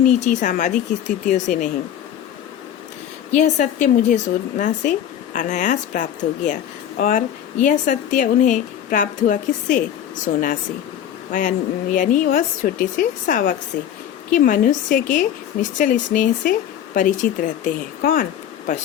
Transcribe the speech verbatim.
नीची सामाजिक स्थितियों से नहीं। यह सत्य मुझे सोना से अनायास प्राप्त हो गया, और यह सत्य उन्हें प्राप्त हुआ किससे? सोना से, यानी उस छोटे से शावक से, कि मनुष्य के निश्चल स्नेह से परिचित रहते हैं। कौन?